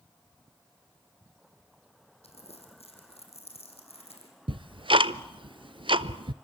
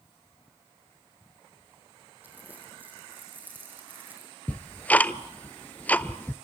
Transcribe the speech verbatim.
(no speech)